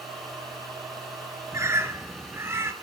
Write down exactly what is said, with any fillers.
(no speech)